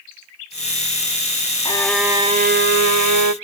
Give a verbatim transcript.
(no speech)